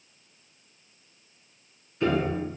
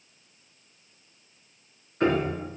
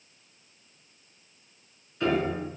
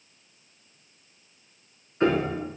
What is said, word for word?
(no speech)